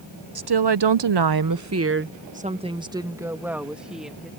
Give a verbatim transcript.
Still, I don't deny I'm afeard some things didn't go well with he and his.